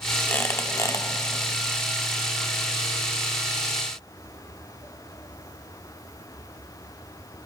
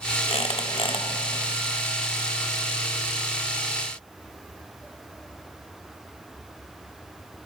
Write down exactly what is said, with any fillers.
(no speech)